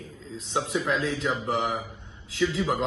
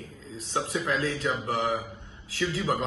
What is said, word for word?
सबसे पहले जब शिवजी भगवान